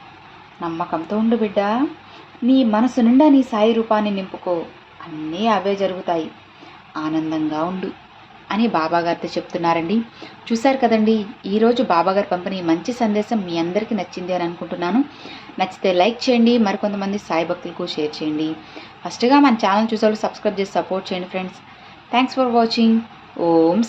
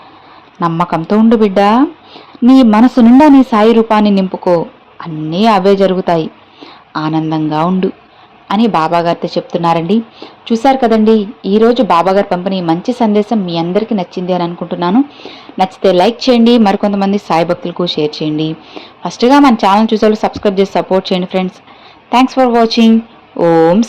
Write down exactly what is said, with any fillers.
నమ్మకంతో ఉండు బిడ్డా. నీ మనసు నిండా నీ సాయి రూపాన్ని నింపుకో, అన్నీ అవే జరుగుతాయి. ఆనందంగా ఉండు అని బాబాగారితో చెప్తున్నారండి. చూశారు కదండి, ఈరోజు బాబాగారు పంపిన మంచి సందేశం మీ అందరికీ నచ్చింది అని అనుకుంటున్నాను. నచ్చితే లైక్ చేయండి, మరికొంతమంది సాయి భక్తులకు షేర్ చేయండి. ఫస్ట్గా మన ఛానల్ చూసేవాళ్ళు సబ్స్క్రైబ్ చేసి సపోర్ట్ చేయండి friends. Thanks for watching. Om